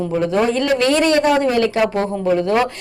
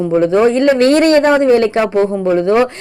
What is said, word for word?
பொழுதோ இல்ல வேற ஏதாவது வேலைக்கா போகும் பொழுதோ